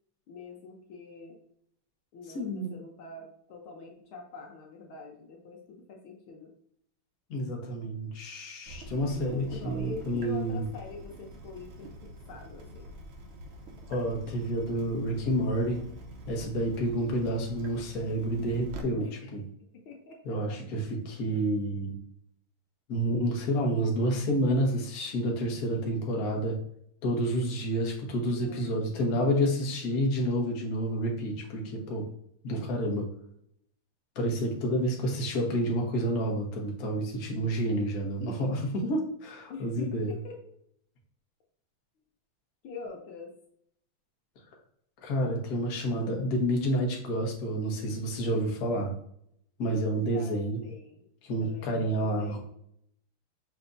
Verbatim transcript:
mesmo que, né, você Sim, não tá totalmente a par, na verdade. Depois tudo faz sentido. exatamente. Tem uma série que Legal. E que outra tem. série você ficou hiper fixado, assim? Ó, teve a do Rick and Morty. Essa daí pegou um pedaço do meu cérebro e derreteu. Tipo, eu acho que eu fiquei, um, um, sei lá, umas duas semanas assistindo a terceira temporada todos os dias, tipo, todos os episódios. Terminava de assistir e de novo, de novo, repeat, porque, pô, do caramba. Parecia que toda vez que eu assistia eu aprendi uma coisa nova. Tava, tava me sentindo um gênio já, não? As ideias. Que outras? Cara, tem uma chamada The Midnight Gospel, não sei se você já ouviu falar, mas é um Já desenho sei. que um Também carinha não lá, sei.